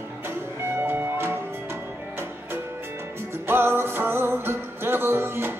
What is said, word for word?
You could borrow from the devil, you